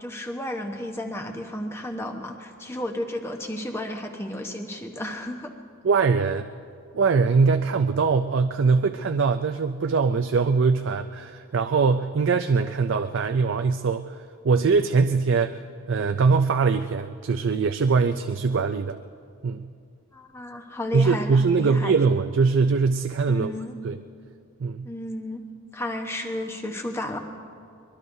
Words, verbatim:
就是外人可以在哪个地方看到吗？其实我对这个情绪管理还挺有兴趣的。外人外人应该看不到，呃，可能会看到，但是不知道我们学校会不会传。然后应该是能看到的，反正一网上一搜。我其实前几天，嗯，刚刚发了一篇，就是也是关于情绪管理的，嗯，啊，好不是厉害的，不是那个毕很厉害。业论文，就是就是期刊的论文，对，嗯。嗯，看来是学术党了。